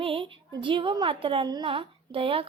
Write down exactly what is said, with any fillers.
मी जीवमात्रांना दया